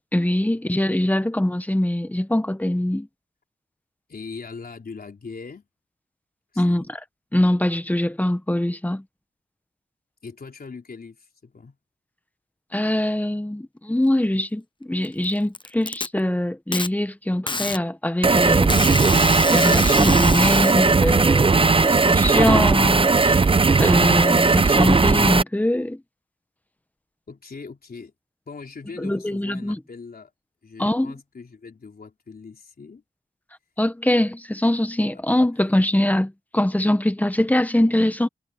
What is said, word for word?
Oui, je, je l'avais commencé, mais j'ai pas encore terminé. Et il y a là de la guerre. Hum, Non, pas du tout, j'ai pas encore lu ça. Et toi, tu as lu quel livre? Je sais pas. Euh, Moi, je suis, j'ai- j'aime plus euh, les livres qui ont trait à- avec les, les relations humaines. euh, je suis en euh, anglais un peu, Ok, ok. Bon, je viens de le recevoir un développement. appel là. Je Oh, pense que je vais devoir te laisser. ok, c'est sans souci. On peut continuer la conversation plus tard. C'était assez intéressant.